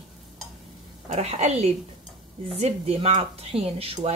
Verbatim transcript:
راح اقلب الزبدة مع الطحين شوي